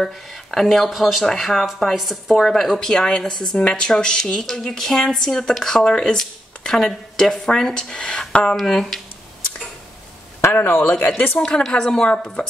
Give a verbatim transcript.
a nail polish that I have by Sephora by O P I, and this is Metro Chic. So you can see that the color is kind of different. Um, I don't know, like this one kind of has a more